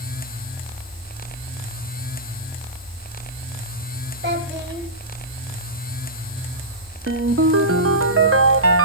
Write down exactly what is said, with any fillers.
Daddy.